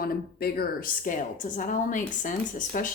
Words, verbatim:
on a bigger scale. Does that all make sense? Especially